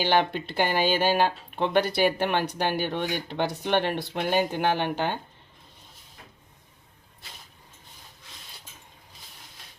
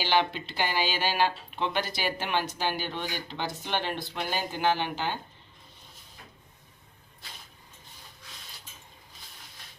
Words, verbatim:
ఇలా పిట్టుకైనా ఏదైనా కొబ్బరి చేస్తే మంచిదండి. రోజు ఎట్టి పరిస్థితుల్లో రెండు స్పూన్లు అయినా తినాలంట.